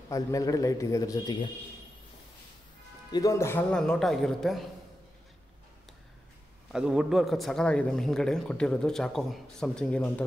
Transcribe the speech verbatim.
ಅಲ್ಲಿ ಮೇಲ್ಗಡೆ ಲೈಟ್ ಇದೆ ಅದ್ರ ಜೊತೆಗೆ. ಇದೊಂದು ಹಾಲ್ನ ನೋಟ ಆಗಿರುತ್ತೆ. ಅದು ವುಡ್ ವರ್ಕ್ ಅದು ಸಕಲಾಗಿದೆ ಹಿಂದ್ಗಡೆ ಕೊಟ್ಟಿರೋದು, ಚಾಕೋ ಸಮಥಿಂಗ್ ಏನು ಅಂತ